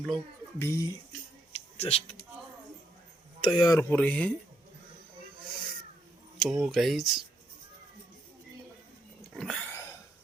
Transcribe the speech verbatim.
हम लोग भी जस्ट तैयार हो रहे हैं। तो गाइज